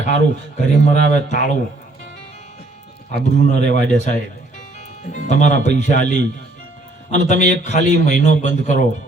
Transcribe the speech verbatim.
સારું ઘરે મરાવે તાળું આબરૂ ન રહેવા દે સાહેબ. તમારા પૈસા આલી અને તમે એક ખાલી મહિનો બંધ કરો.